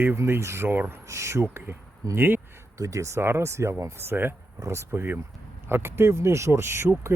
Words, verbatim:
Дивний жор щуки. Ні? Тоді зараз я вам все розповім. Активний жор щуки